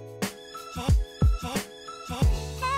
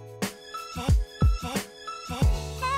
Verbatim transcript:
(no speech)